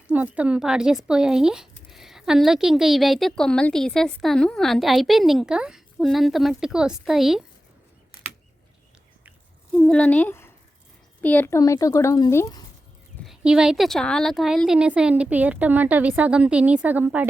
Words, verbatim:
మొత్తం పాడు చేసిపోయాయి. అందులోకి ఇంకా ఇవి అయితే కొమ్మలు తీసేస్తాను. అంతే, అయిపోయింది. ఇంకా ఉన్నంత మట్టుకు వస్తాయి. ఇందులోనే పియర్ టొమాటో కూడా ఉంది. ఇవైతే చాలా కాయలు తినేసాయండి పియర్ టొమాటో. అవి సగం తిని సగం పడి